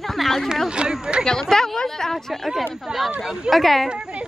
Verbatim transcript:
On the outro. Yeah, let's that was the outro. Okay. Okay.